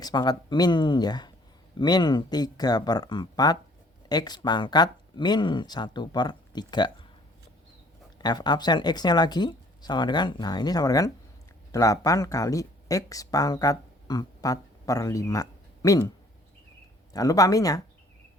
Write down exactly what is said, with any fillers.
X pangkat min ya, min tiga per empat, X pangkat min satu per tiga. F absen X-nya lagi sama dengan, nah ini sama dengan delapan kali X pangkat empat per lima min. Jangan lupa minnya.